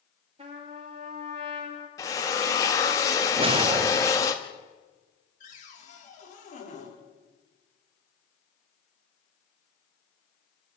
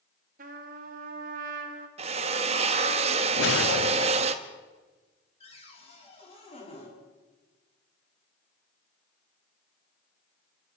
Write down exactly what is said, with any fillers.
(no speech)